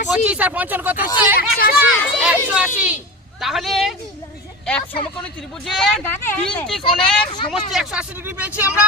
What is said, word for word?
পঁচিশ আর পঞ্চান্ন কত আসছে? একশো আশি। তাহলে এক সমকোণী ত্রিভুজে তিনটি কোণের সমষ্টি একশো আশি ডিগ্রি পেয়েছি আমরা।